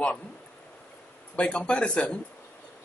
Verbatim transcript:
one. By comparison,